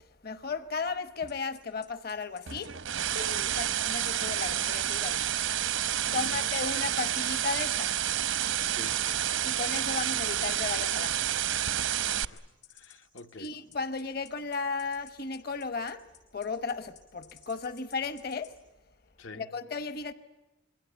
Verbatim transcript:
Mejor cada vez que veas que va a pasar algo así, tómate una pastillita de estas. Sí. Y con eso vamos a evitar que vayas a la casa. Okay. Y cuando llegué con la ginecóloga, por otra, o sea, porque cosas diferentes, sí. Le conté, oye, fíjate,